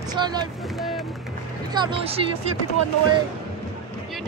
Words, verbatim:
So like from them, you can't really see a few people in the way.